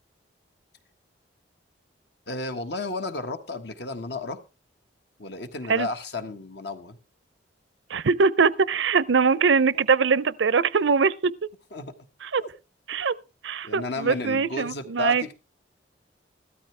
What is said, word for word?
أه والله هو انا جربت قبل كده ان انا اقرا، ولقيت ان حلو. ده احسن منوع. ده ممكن ان الكتاب اللي انت بتقراه كان ممل. لان انا بس من ماشي الجولز معاك. بتاعتي